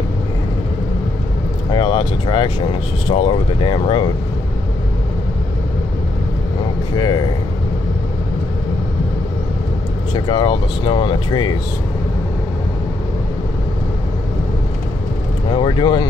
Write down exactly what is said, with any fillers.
I got lots of traction. It's just all over the damn road. Okay. Check out all the snow on the trees. Well, we're doing